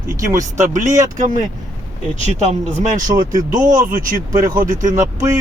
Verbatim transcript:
якимось таблетками, чи там зменшувати дозу, чи переходити на пив.